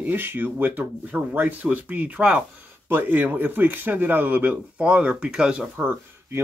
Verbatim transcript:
issue with the, her rights to a speedy trial. But you know, if we extend it out a little bit farther because of her